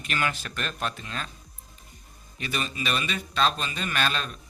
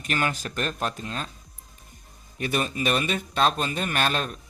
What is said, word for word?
முக்கியமான ஸ்டெப்பு பார்த்துங்க. இது இந்த வந்து டாப் வந்து மேலே